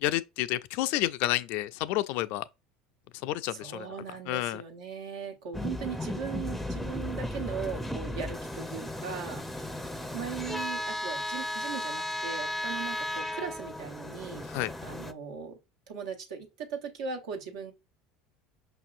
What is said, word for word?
やるっていうとやっぱ強制力がないんで、サボろうと思えば、サボれちゃうんでしょうね、そうなんか。うん。ですよね。こうほんとに自分自分だけのこうやる気というか、前にあとはジムジムじゃなくて、他のなんかこうクラスみたいのに、はい。あの、友達と行ってた時は、こう自分